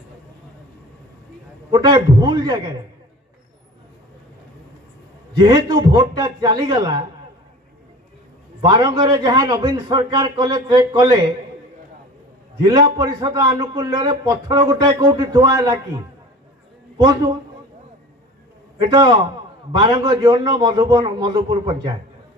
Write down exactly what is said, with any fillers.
गोटे भूल जगह जेहेतु भोटा चलीगला बारंगरे जहाँ नवीन सरकार कले से कले जिला परिषद आनुकूल्य पत्थर गोटाए कौटी थुआ कि कहतु ये बारंग जोन मधुबन मधुपुर पंचायत